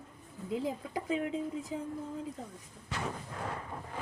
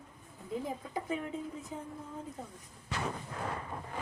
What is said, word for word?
Dili apa tak periode berjalan ni kau.